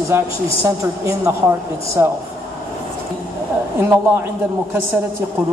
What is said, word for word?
is actually centered in the heart itself. In Allah, عند المكسرة قلوب